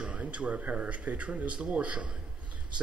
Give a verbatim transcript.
Shrine to our parish patron is the War Shrine.